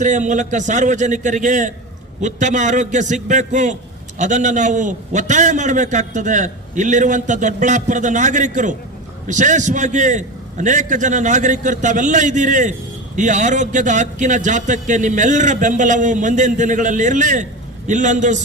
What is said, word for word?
ಯಾತ್ರೆಯ ಮೂಲಕ ಸಾರ್ವಜನಿಕರಿಗೆ ಉತ್ತಮ ಆರೋಗ್ಯ ಸಿಗಬೇಕು, ಅದನ್ನು ನಾವು ಒತ್ತಾಯ ಮಾಡಬೇಕಾಗ್ತದೆ. ಇಲ್ಲಿರುವಂಥ ದೊಡ್ಡಬಳ್ಳಾಪುರದ ನಾಗರಿಕರು, ವಿಶೇಷವಾಗಿ ಅನೇಕ ಜನ ನಾಗರಿಕರು ತಾವೆಲ್ಲ ಇದ್ದೀರಿ. ಈ ಆರೋಗ್ಯದ ಹಕ್ಕಿನ ಜಾಥಾಕ್ಕೆ ನಿಮ್ಮೆಲ್ಲರ ಬೆಂಬಲವು ಮುಂದಿನ ದಿನಗಳಲ್ಲಿ ಇರಲಿ. ಇಲ್ಲೊಂದು